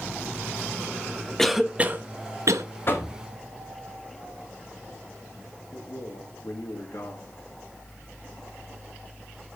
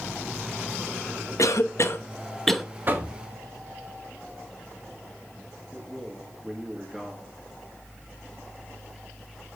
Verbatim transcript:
When you were gone.